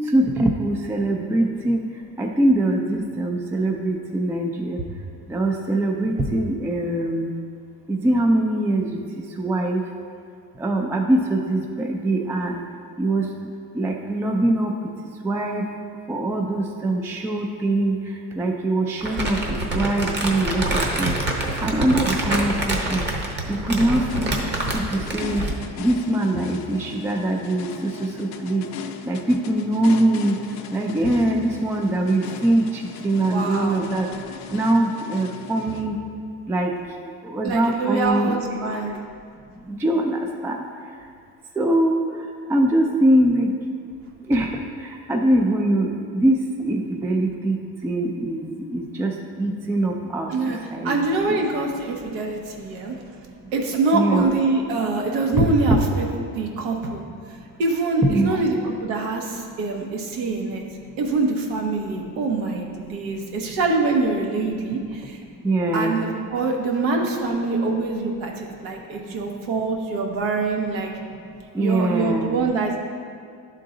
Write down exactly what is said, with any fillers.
two people celebrating. I think there was this um, celebrity in Nigeria that was celebrating. Um, is it how many years with his wife? Um, a bit of his birthday, and he was like loving up with his wife for all those um, show thing. Like he was showing up with his wife and everything. And under the comment section, you could not see people saying this man that is in sugar daddy is so so so please. Like people know him, like yeah, this one that we've seen cheating and all of that. Now uh, forming like Like without a loyal forming. husband. Do you understand? So I'm just saying like I don't even know. This infidelity thing is is just eating up our Yeah. And you know when it society. comes to infidelity, yeah, it's not Yeah. only uh it does not only affect the couple. Even it's not only the couple that has um, a say in it, even the family. Oh my days. Especially when you're a lady Yes. and or the man's family always look at it like it's your fault, you're barren, like you're you're the Yes. one that